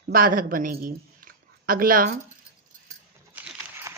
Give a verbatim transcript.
बाधक बनेगी। अगला